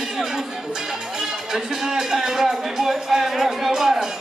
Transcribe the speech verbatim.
Начинает таймрак, бибой, таймрак, Гавара.